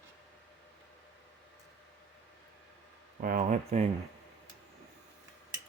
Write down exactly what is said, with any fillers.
Wow, that thing